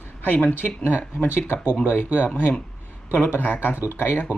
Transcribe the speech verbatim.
ให้มันชิดนะฮะให้มันชิดกับปุ่มเลยเพื่อไม่ให้เพื่อลดปัญหาการสะดุดไกด์นะผม